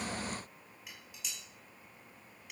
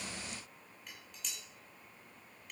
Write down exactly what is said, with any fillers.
(no speech)